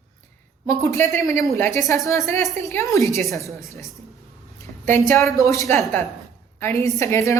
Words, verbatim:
मग कुठल्या तरी म्हणजे मुलाचे सासू सासरे असतील किंवा मुलीचे सासू सासरे असतील, त्यांच्यावर दोष घालतात आणि सगळेजण